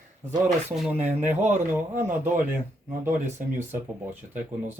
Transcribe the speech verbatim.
Зараз воно не, не гарно, а на долі, на долі самі все побачите, як воно